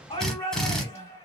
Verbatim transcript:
Are you ready?